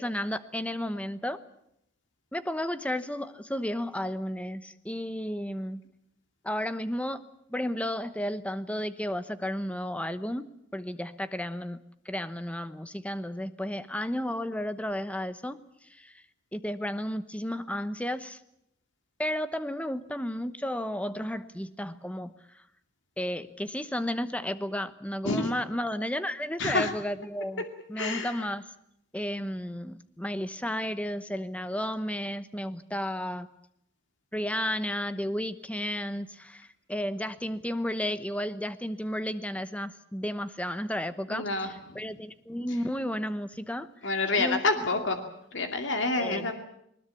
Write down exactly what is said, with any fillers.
sonando en el momento, me pongo a escuchar sus, sus viejos álbumes. Y ahora mismo, por ejemplo, estoy al tanto de que va a sacar un nuevo álbum, porque ya está creando, creando nueva música. Entonces, después de años va a volver otra vez a eso. Y estoy esperando con muchísimas ansias. Pero también me gustan mucho otros artistas como eh, que sí son de nuestra época, no como Ma- Madonna, ya no es de nuestra época, tipo, me gusta más em, Miley Cyrus, Selena Gomez, me gusta Rihanna, The Weeknd, eh, Justin Timberlake. Igual Justin Timberlake ya no es más- demasiado de nuestra época, No. pero tiene muy, muy buena música. Bueno, Me Rihanna gusta. tampoco. Rihanna ya es, es Eh, la